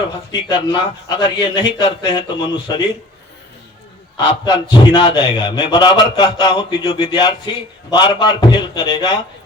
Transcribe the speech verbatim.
भक्ति करना, अगर ये नहीं करते हैं तो मनुष्य शरीर आपका छीना जाएगा। मैं बराबर कहता हूं कि जो विद्यार्थी बार बार फेल करेगा